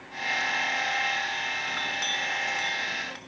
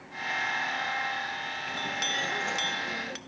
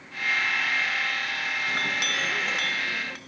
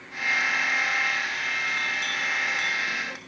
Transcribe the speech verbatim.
(no speech)